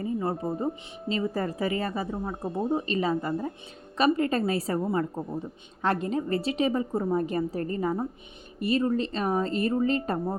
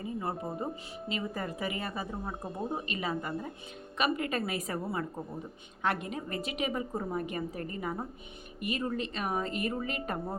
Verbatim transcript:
ನೋಡ್ಬೋದು. ನೀವು ತರ್ ತರಿಯಾಗಾದರೂ ಮಾಡ್ಕೋಬೋದು, ಇಲ್ಲ ಅಂತಂದರೆ ಕಂಪ್ಲೀಟಾಗಿ ನೈಸಾಗೂ ಮಾಡ್ಕೋಬೋದು. ಹಾಗೆಯೇ ವೆಜಿಟೇಬಲ್ ಕುರ್ಮಾಗಿ ಅಂತೇಳಿ ನಾನು ಈರುಳ್ಳಿ ಈರುಳ್ಳಿ ಟೊಮೊಟೊ